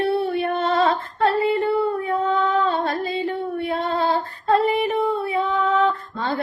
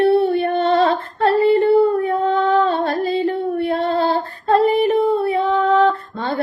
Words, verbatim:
Hallelujah, hallelujah, hallelujah.